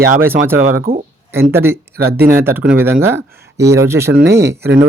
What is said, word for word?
యాభై సంవత్సరాల వరకు ఎంతటి రద్దీని తట్టుకునే విధంగా ఈ రైల్వే స్టేషన్ని రెండు